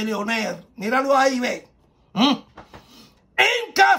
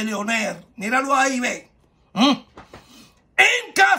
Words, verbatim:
Millionaire. Míralo ahí, ve. ¿Mm? En casa.